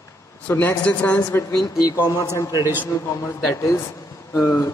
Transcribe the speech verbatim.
So next difference between e-commerce and traditional commerce, that is uh,